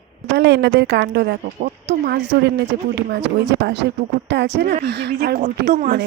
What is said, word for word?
বেলা এনাদের কাণ্ড দেখো, কত মাছ ধরে এনেছে পুঁটি মাছ। ওই যে পাশের পুকুরটা আছে না, আর পুঁটি মানে